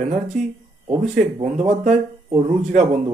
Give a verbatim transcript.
Banerjee, Abhishek Bandyopadhyay ও Rujira Bandyopadhyay.